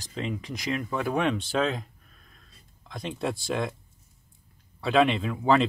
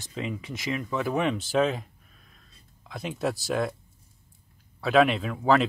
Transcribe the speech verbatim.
it's been consumed by the worms. So I think that's uh, I don't even, won't even